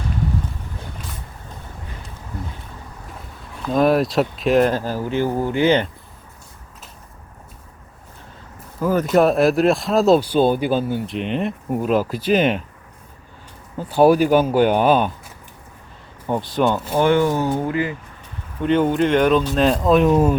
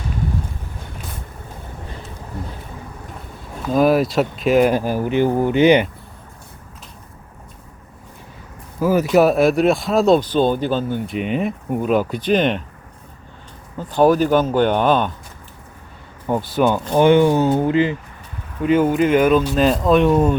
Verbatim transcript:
아이 착해 우리 우리. 어떻게 애들이 하나도 없어. 어디 갔는지. 우라 그치? 다 어디 간 거야? 없어. 어휴 우리 우리 우리 외롭네. 어휴